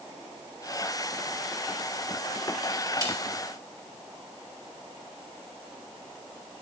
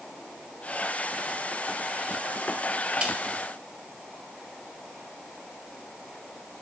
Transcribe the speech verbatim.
(no speech)